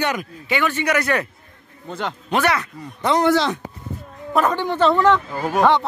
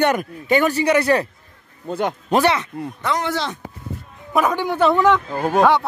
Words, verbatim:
কেইখন সিঙ্গাৰ আহিছে মজা মজা তাও মজা ফটাফটি মজা হ'ব না হ'ব